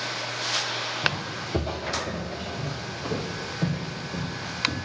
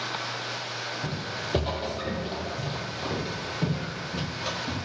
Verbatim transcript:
(no speech)